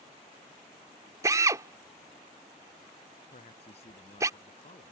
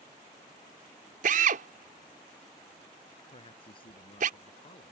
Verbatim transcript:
Perhaps you see the milk of the cow.